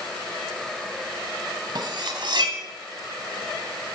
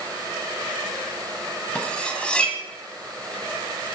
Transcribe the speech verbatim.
(no speech)